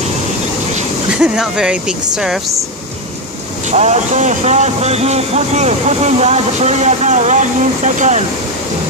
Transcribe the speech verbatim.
Not very big surfs. Uh, so fast, forty, forty yards, forty yards, one minute second.